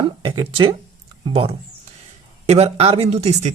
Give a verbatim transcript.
একের চেয়ে বড়। এবার আর বিন্দুতে স্থিত